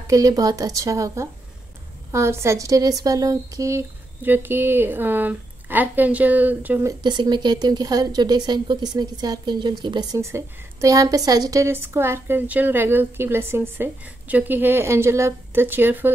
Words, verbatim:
के लिए बहुत अच्छा होगा। और सैजिटेरियस वालों की जो कि आर्कएंजल, जो जैसे कि मैं कहती हूँ कि हर ज़ोडिएक साइन को किसी न किसी आर्कएंजल की ब्लेसिंग से, तो यहाँ पे सैजिटेरियस को आर्कएंजल रेगुल की ब्लेसिंग से, जो कि है एंजल ऑफ द चेयरफुल